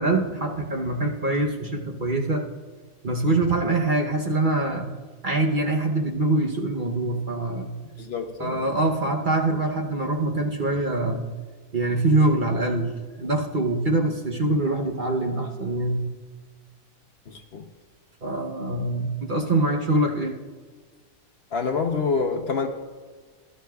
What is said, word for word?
دخلت حتى كان مكان كويس وشركة كويسة، بس مش بتعلم أي حاجة، حاسس إن أنا عادي يعني أي حد بدماغه يسوق الموضوع. ف فا بالظبط. اه فقعدت أعافر بقى لحد ما أروح مكان شوية يعني فيه شغل على الأقل، ضغط وكده بس شغل الواحد يتعلم أحسن يعني. مظبوط. ف أنت أصلا مواعيد شغلك إيه؟ انا برضو طبعا